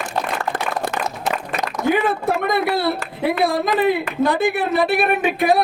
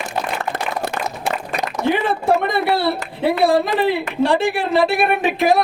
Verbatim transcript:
ஈழத் தமிழர்கள் எங்கள் அண்ணனை நடிகர் நடிகர் என்று கேள